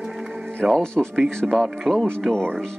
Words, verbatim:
It also speaks about closed doors.